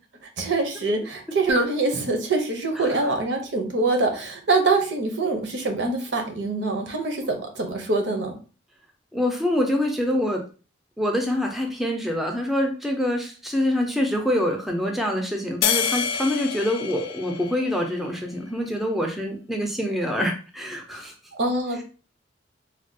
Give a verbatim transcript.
确实，这种例子确实是互联网上挺多的。那当时你父母是什么样的反应呢？他们是怎么怎么说的呢？我父母就会觉得我我的想法太偏执了。他说这个世界上确实会有很多这样的事情，但是他他们就觉得我我不会遇到这种事情，他们觉得我是那个幸运儿。哦，